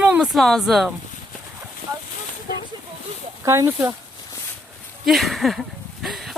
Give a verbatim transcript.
olması lazım. Kayması.